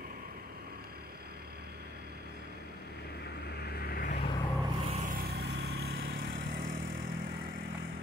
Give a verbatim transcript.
(no speech)